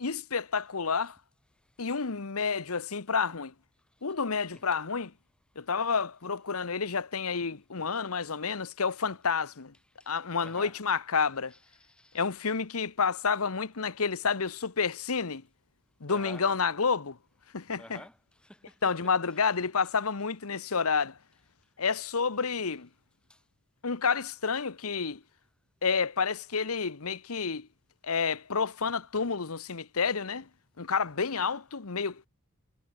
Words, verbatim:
espetacular e um médio assim pra ruim. O do médio pra ruim, eu tava procurando ele, já tem aí um ano mais ou menos, que é o Fantasma, Uma Noite Macabra. É um filme que passava muito naquele, sabe, o Supercine, Domingão uhum. na Globo? Uhum. Então, de madrugada, ele passava muito nesse horário. É sobre um cara estranho que é, parece que ele meio que é, profana túmulos no cemitério, né? Um cara bem alto, meio